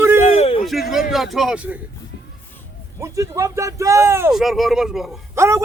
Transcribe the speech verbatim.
Musisz go wziąć. Musisz go wziąć.